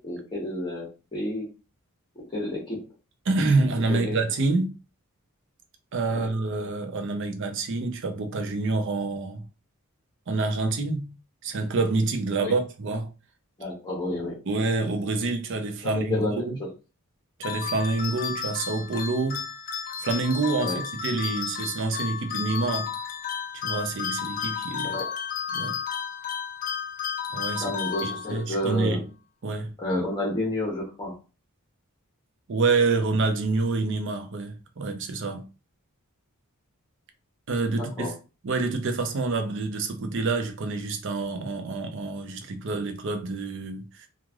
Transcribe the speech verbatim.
Quelle quelle équipe En Amérique latine, euh, en Amérique latine, tu as Boca Juniors en, en Argentine. C'est un club mythique de là-bas, tu vois. Ah, oui, oui. Ouais, au Brésil, tu as des Flamengo. Tu as des Flamengo, tu as Sao Paulo. Flamengo, en ouais. fait, c'était les, c'est l'ancienne équipe de Neymar. Tu vois, c'est l'équipe qui est. Ouais. Ouais, ouais c'est je connais. Ouais. Euh, Ronaldinho, je crois. Ouais, Ronaldinho et Neymar, ouais, ouais, c'est ça. Euh, de toutes les, ouais, de toutes les façons, là, de, de ce côté-là, je connais juste en, en, en, en- juste les clubs, les clubs de,